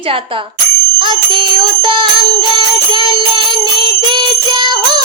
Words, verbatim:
जाता। अति उतंग जल निधि जहु